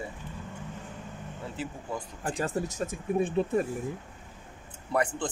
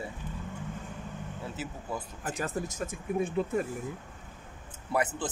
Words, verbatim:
în timpul construcției. Această licitație cuprinde și dotările, nu? Mai sunt o